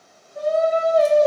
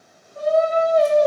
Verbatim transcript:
(no speech)